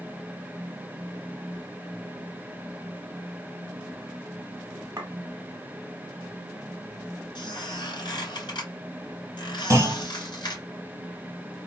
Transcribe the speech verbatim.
(no speech)